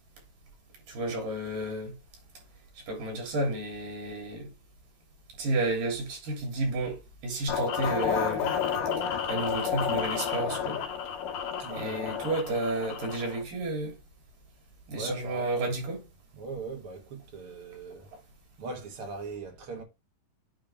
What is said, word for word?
Tu vois, genre, euh, je sais pas comment dire ça, mais tu sais, il y, y a ce petit truc qui dit, bon, et si je tentais euh, un nouveau truc, une nouvelle expérience, quoi. Et toi, t'as, t'as déjà vécu euh, des ouais, changements bah, radicaux? Ouais, ouais, bah écoute, euh, moi j'étais salarié il y a très longtemps.